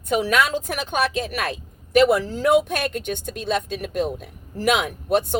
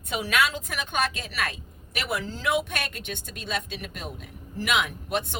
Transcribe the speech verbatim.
till nine or ten o'clock at night. There were no packages to be left in the building. None whatsoever.